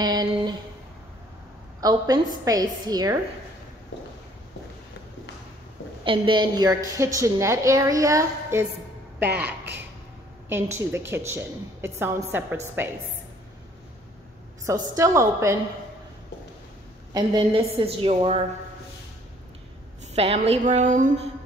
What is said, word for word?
and open space here. And then your kitchenette area is back into the kitchen, its own separate space. So still open. And then this is your family room,